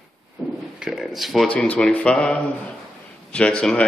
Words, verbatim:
Okay, it's fourteen twenty-five, Jackson Heights.